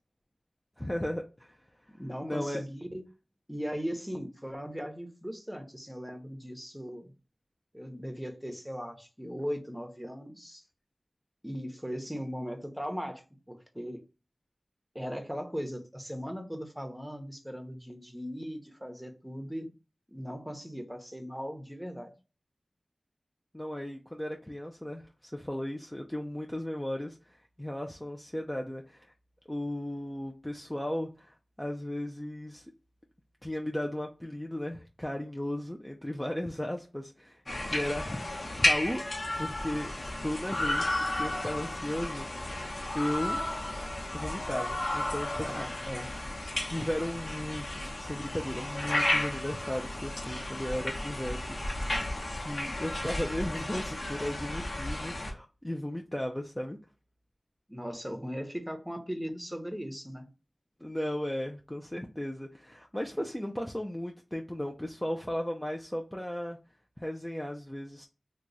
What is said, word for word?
Não Não é. consegui. E aí, assim, foi uma viagem frustrante, assim, eu lembro disso, eu devia ter, sei lá, acho que oito, nove anos, e foi, assim, um momento traumático, porque era aquela coisa, a semana toda falando, esperando o dia de ir, de fazer tudo, e não consegui, passei mal de verdade. Não é. E quando eu era criança, né? Você falou isso, eu tenho muitas memórias em relação à ansiedade, né? O pessoal, às vezes, tinha me dado um apelido, né? Carinhoso, entre várias aspas, que era Raul, porque toda vez que eu ficava ansioso, eu vomitava. Então, tipo assim, É, tiveram muitos, sem brincadeira, muitos aniversários que eu fui quando eu era pivete, que eu ficava nervoso por algum motivo e vomitava, sabe? nossa, o ruim é ficar com um apelido sobre isso, né? Não, é, com certeza. Mas, tipo assim, não passou muito tempo, não. O pessoal falava mais só pra resenhar às vezes.